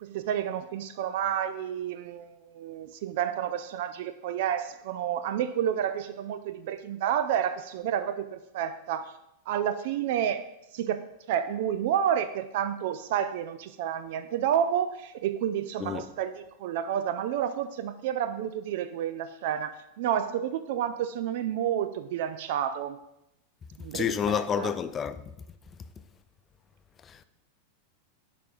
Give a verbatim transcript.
queste serie che non finiscono mai, mh, si inventano personaggi che poi escono. A me quello che era piaciuto molto di Breaking Bad era che secondo me era proprio perfetta. Alla fine si cap- cioè, lui muore, pertanto sai che non ci sarà niente dopo e quindi insomma non Mm. sta lì con la cosa, ma allora forse, ma chi avrà voluto dire quella scena? No, è stato tutto quanto secondo me molto bilanciato in Sì, sono Breaking d'accordo Bad. con te.